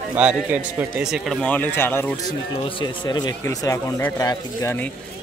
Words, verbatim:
barricades పెట్టేసి ఇక్కడ మామూలుగా చాలా రూట్స్ని క్లోజ్ చేశారు, వెహికల్స్ రాకుండా ట్రాఫిక్ కానీ